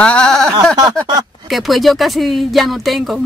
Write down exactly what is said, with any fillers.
Que pues yo casi ya no tengo.